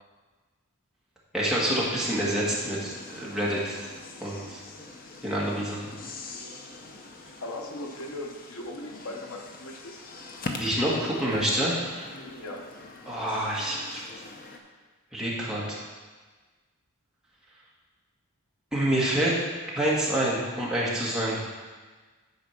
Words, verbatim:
Ja, ich glaube, es wird auch ein bisschen ersetzt mit Reddit und den anderen Sachen. Aber hast du so Filme, die du unbedingt weitermachen möchtest? Die ich noch gucken möchte? Ja. Oh, ich überlege gerade. Mir fällt keins ein, um ehrlich zu sein.